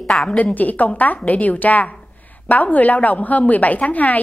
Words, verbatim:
tạm đình chỉ công tác để điều tra. Báo Người Lao động hôm mười bảy tháng hai